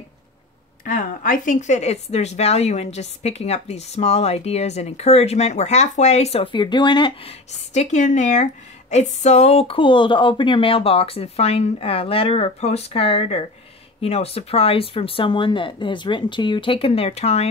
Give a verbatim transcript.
uh, I think that it's there's value in just picking up these small ideas and encouragement. We're halfway, so if you're doing it, stick in there. It's so cool to open your mailbox and find a letter or postcard or, you know, surprise from someone that has written to you, taken their time.